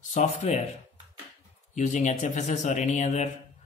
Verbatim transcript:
software using H F S S or any other